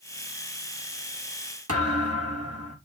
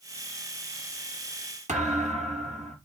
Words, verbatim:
(no speech)